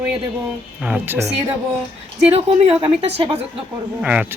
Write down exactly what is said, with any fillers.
হয়ে দেবো, বসিয়ে দেবো, যেরকমই হোক আমি তার সেবা যত্ন করবো।